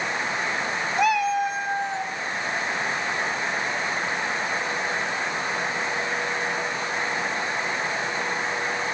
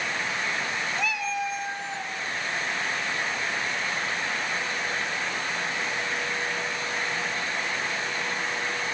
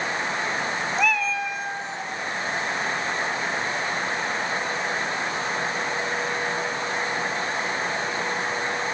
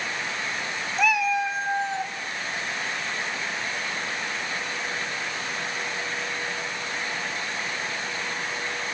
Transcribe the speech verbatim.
(no speech)